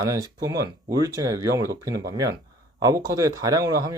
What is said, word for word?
많은 식품은 우울증의 위험을 높이는 반면 아보카도에 다량으로 함유된